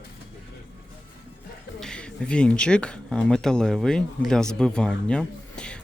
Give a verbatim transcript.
Вінчик металевий для збивання.